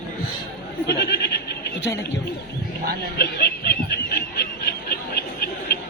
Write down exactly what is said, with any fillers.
तुझ्याला घेऊन